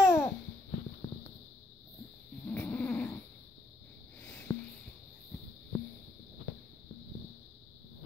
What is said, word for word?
(no speech)